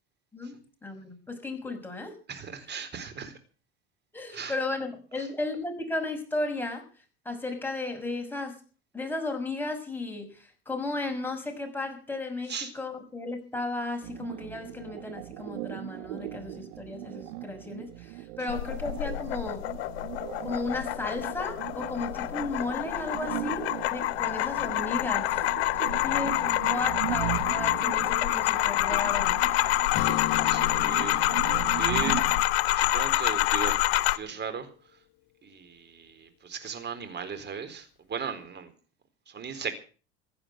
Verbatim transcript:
¿no? Ah, bueno, pues qué inculto, ¿eh? Pero bueno, él, él platica una historia acerca de, de esas, de esas hormigas y cómo en no sé qué parte de México que él estaba así como que ya ves que le meten así como drama, ¿no? De que sus historias, de sus creaciones. Pero creo que hacía como, como una salsa o como tipo un mole, algo así, de- con esas hormigas. Sí, what the fuck, se me hizo como súper raro. Sí, supongo que digo, sí es raro. Y pues es que son animales, ¿sabes? Bueno, no, son insectos.